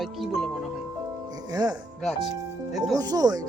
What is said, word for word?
কি বলে মনে হয়? হ্যাঁ গাছ অবশ্যই